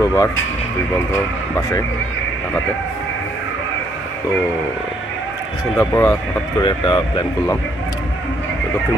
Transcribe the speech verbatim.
শুক্রবার অফিস বন্ধ বাসায় ঢাকাতে। তো সন্ধ্যার পর হঠাৎ করে একটা প্ল্যান করলাম দক্ষিণ